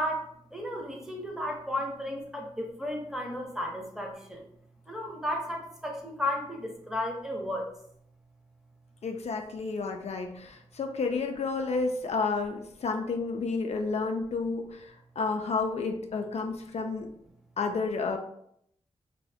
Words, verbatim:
That, you know, reaching to that point brings a different kind of satisfaction. You know, that satisfaction can't be described in words. Exactly, you are right. So career growth is uh, something we uh, learn to uh, how it uh, comes from other uh,